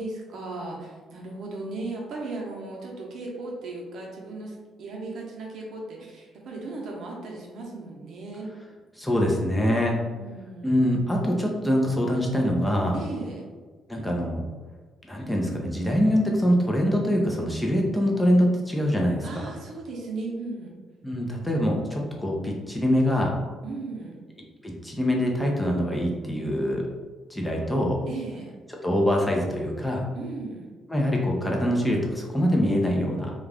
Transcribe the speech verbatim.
ですか。なるほどね。やっぱりあの、ちょっと傾向っていうか、自分のす選びがちな傾向って、やっぱりどなたもあったりしますもんね。そうですね。ううん、あとちょっとなんか相談したいのが、ええ。なんかあの、なんていうんですかね、時代によってそのトレンドというか、そのシルエットのトレンドって違うじゃないですか。ああ、そうですね。うん。うん、例えばもうちょっとこうぴっちりめが、うん。いぴっちりめでタイトなのがいいっていう時代と、ええ。ちょっとオーバーサイズというか、うん。まあ、やはりこう体のシルエットがそこまで見えないような